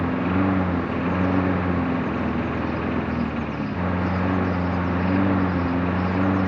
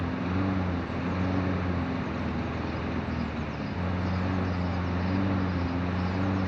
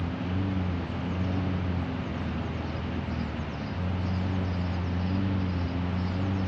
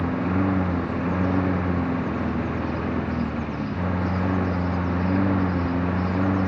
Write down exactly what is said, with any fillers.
(no speech)